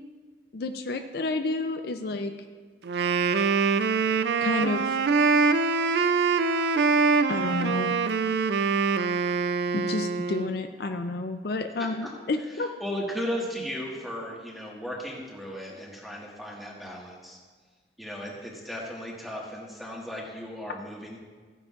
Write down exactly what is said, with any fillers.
the trick that I do is like kind of, I don't know, just doing it. I don't know, but um, Well, and kudos to you for, you know, working through it and trying to find that balance. You know, it, it's definitely tough, and it sounds like you are moving